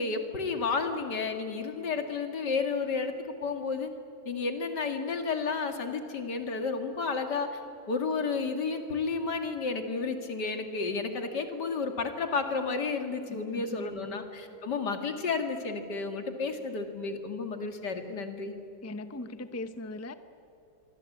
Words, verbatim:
எப்படி வாழ்ந்தீங்க? நீங்க இருந்த இடத்துலருந்து வேற ஒரு இடத்துக்கு போம்போது, நீங்க என்னென்ன இன்னல்கள்லாம் சந்திச்சீங்கன்றத ரொம்ப அழகா ஒரு ஒரு இதையும் துல்லியமா நீங்க எனக்கு விவரிச்சீங்க. எனக்கு எனக்கு அத கேட்கும்போது ஒரு படத்துல பார்க்குற மாரியே இருந்துச்சு உண்மைய சொல்லணும்னா. ரொம்ப மகிழ்ச்சியா இருந்துச்சு எனக்கு. உங்கள்ட்ட பேசினது மிக ரொம்ப மகிழ்ச்சியா இருக்கு. நன்றி. எனக்கும் உங்ககிட்ட பேசினதுல